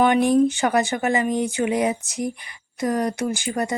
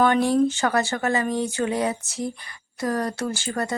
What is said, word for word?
morning সকাল সকাল আমি এই চলে যাচ্ছি তো তুলসী পাতা